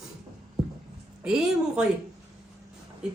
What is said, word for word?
Eh, mo kayo.